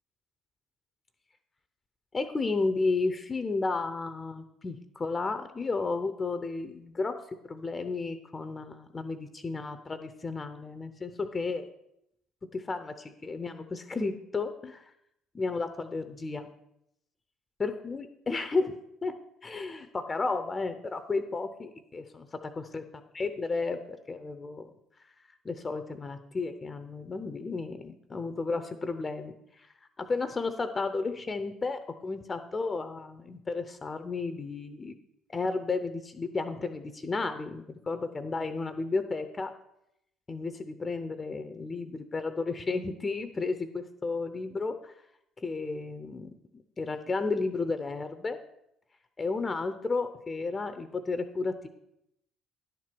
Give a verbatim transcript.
E quindi fin da piccola io ho avuto dei grossi problemi con la medicina tradizionale, nel senso che tutti i farmaci che mi hanno prescritto mi hanno dato allergia. Per cui poca roba eh, però quei pochi che sono stata costretta a prendere perché avevo le solite malattie che hanno i bambini, ho avuto grossi problemi. Appena sono stata adolescente ho cominciato a interessarmi di erbe medici di piante medicinali. Mi ricordo che andai in una biblioteca e invece di prendere libri per adolescenti, presi questo libro che, mhmm, era il grande libro delle erbe e un altro che era il potere curati